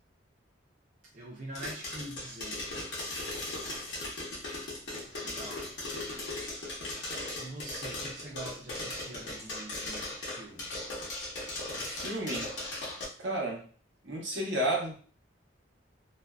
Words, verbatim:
Eu vi na Netflix ele. Eu não sei o que você gosta de assistir. Filme? Cara, muito seriado.